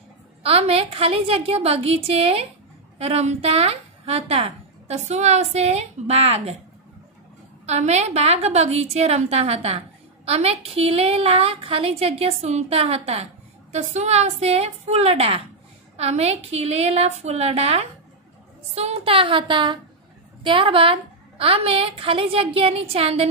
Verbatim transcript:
અમે ખાલી જગ્યા બગીચે રમતા હતા તો શું આવશે? બાગ. અમે બાગ બગીચે રમતા હતા. અમે ખીલેલા ખાલી જગ્યા સૂંઘતા હતા તો શું આવશે? ફૂલડા. અમે ખીલેલા ફૂલડા સૂંઘતા હતા. ત્યારબાદ અમે ખાલી જગ્યાની ચાંદની